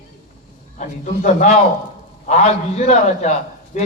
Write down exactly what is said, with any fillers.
आणि तुमचं नाव आज विजयनगराच्या